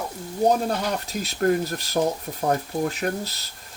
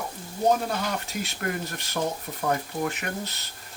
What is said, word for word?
One and a half teaspoons of salt for five portions.